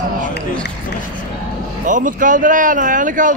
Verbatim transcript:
Mahmut kaldır ayağını, ayağını kaldır.